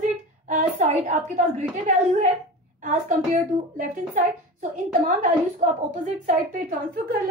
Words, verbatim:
side आपके पास greater value है as compare to left hand side, सो इन तमाम वैल्यूज को आप ऑपोजिट साइड पे ट्रांसफर कर